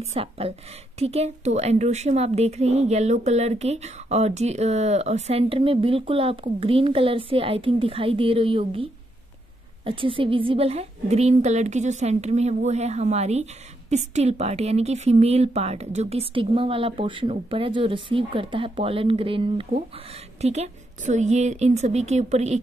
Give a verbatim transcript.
Sepal, ठीक है। तो एंड्रोशियम आप देख रहे हैं येलो कलर के, और जी और सेंटर में बिल्कुल आपको ग्रीन कलर से आई थिंक दिखाई दे रही होगी, अच्छे से विजिबल है। ग्रीन कलर की जो सेंटर में है वो है हमारी पिस्टिल पार्ट, यानी कि फीमेल पार्ट, जो कि स्टिग्मा वाला पोर्शन ऊपर है जो रिसीव करता है पॉलन ग्रेन को, ठीक है। सो ये इन सभी के ऊपर एक